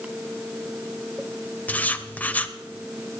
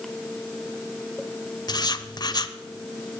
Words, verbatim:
(no speech)